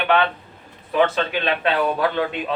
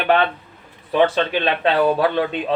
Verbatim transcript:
बाद short circuit लगता है, ओवरलोडिंग